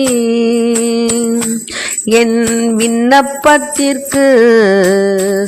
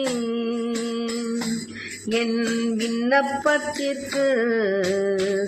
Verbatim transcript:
என் விண்ணப்பத்திற்கு